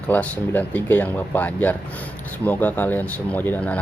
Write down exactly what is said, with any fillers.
kelas sembilan tiga yang Bapak ajar. Semoga kalian semua jadi anak-anak